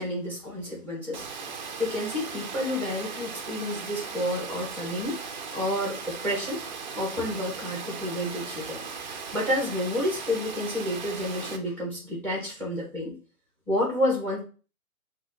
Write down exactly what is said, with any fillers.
telling these consequences. You can see people who directly experience this war or famine or oppression often work hard to prevent its return. But as memories spread, we can see later generation becomes detached from the pain. What was once